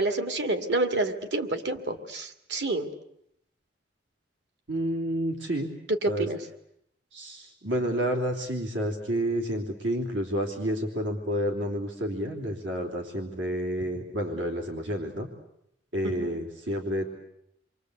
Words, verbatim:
las emociones. No mentiras, el tiempo, el tiempo. Sí, Mm, sí, ¿tú qué ¿sabes? opinas? Bueno, la verdad sí, sabes que siento que incluso así eso fuera un poder no me gustaría, es la verdad siempre, bueno, lo de las emociones, ¿no? Ujú. Eh, siempre